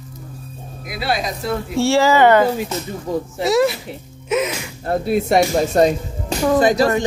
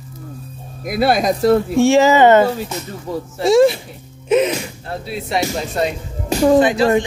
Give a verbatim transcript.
You know, I had told you. Yeah. You told me to do both. So I said, okay. I'll do it side by side. Oh, so I just